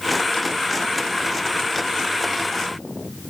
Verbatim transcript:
(no speech)